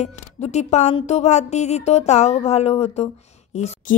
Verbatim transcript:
দুটি পান্তা ভাত দিয়ে দিত তাও ভালো হতো।